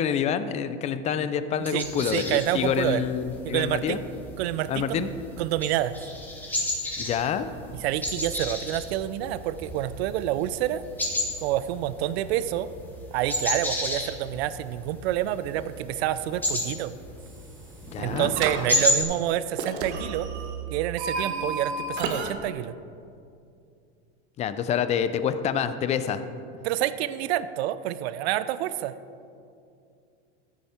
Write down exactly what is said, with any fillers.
con el Iván, eh, calentaban en el día espalda sí, con puro. Sí, calentaban con puro. Y con el Martín, con el Martín, Martín? Con, con dominadas. ¿Ya? Y sabéis que yo hace rato que no hacía dominadas, porque cuando estuve con la úlcera, como bajé un montón de peso, ahí claro, pues podía hacer dominadas sin ningún problema, pero era porque pesaba súper poquito. ¿Ya? Entonces no es lo mismo mover sesenta kilos que era en ese tiempo y ahora estoy pesando ochenta kilos. Ya, entonces ahora te, te cuesta más, te pesa. Pero sabéis que ni tanto, porque vale, ganar harta fuerza.